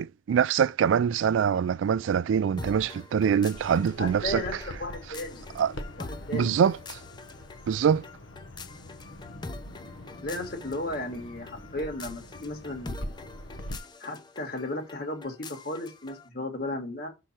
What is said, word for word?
نفسك كمان سنة ولا كمان سنتين وانت ماشي في الطريق اللي انت حددته هتلاقي لنفسك. نفسك واحد تاني. آه، بالظبط، بالظبط. تلاقي نفسك اللي هو يعني حرفيا لما تيجي مثلا، حتى خلي بالك في حاجات بسيطة خالص في ناس مش واخدة بالها منها.